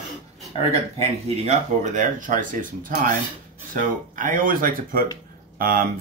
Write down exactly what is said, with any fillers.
I already got the pan heating up over there to try to save some time. So I always like to put um,